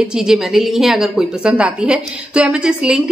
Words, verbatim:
चीजें मैंने ली हैं। अगर कोई पसंद आती है तो एमएचएस लिंक